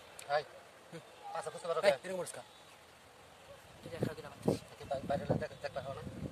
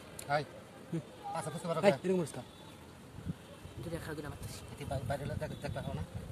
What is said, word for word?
high আচ্ছা বুঝতে পারো এরকম মুস্কা যদি দেখা গেল আমার বাইরে দেখ দেখা হয় না